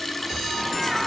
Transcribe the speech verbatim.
(no speech)